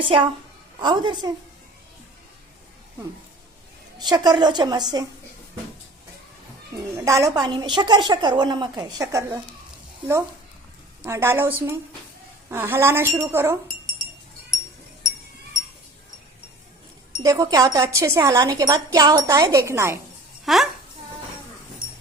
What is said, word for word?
से आओ आओ उधर से। शक्कर लो चम्मच से, डालो पानी में। शक्कर शक्कर वो नमक है, शक्कर लो लो आ, डालो उसमें। आ, हलाना शुरू करो। देखो क्या होता है, अच्छे से हलाने के बाद क्या होता है देखना है। हाँ